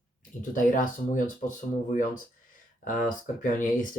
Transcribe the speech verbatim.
I tutaj reasumując, podsumowując, Skorpionie, jesteś